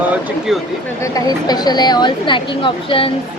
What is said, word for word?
चिक्की होती. काही स्पेशल आहे, ऑल स्नॅकिंग ऑप्शन्स.